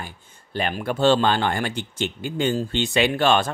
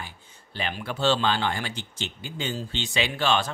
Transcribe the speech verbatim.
แหลมก็เพิ่มมาหน่อยให้มันจิกๆนิดนึงพรีเซนต์ก็สัก